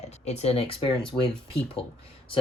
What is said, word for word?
It's an experience with people.